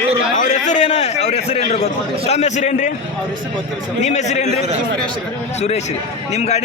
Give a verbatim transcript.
ಅವ್ರ ಹೆಸರೇನ ಅವ್ರ ಹೆಸರೇನ್ರಿ ಗೊತ್ತು? ತಮ್ಮ ಹೆಸರೇನ್ರಿ? ನಿಮ್ಮ ಹೆಸರೇನ್ರಿ? ಸುರೇಶ್ ರೀ. ನಿಮ್ಮ ಗಾಡಿ